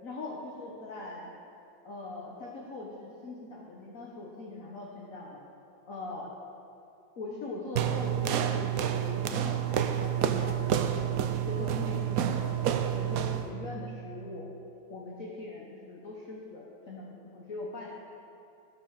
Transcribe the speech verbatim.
然后就是在呃在最后就是申请奖学金，当时我是已经拿到申奖了，呃，我是我做的任务。学院的食物，我们这批人就是都失去了，真的，我只有半。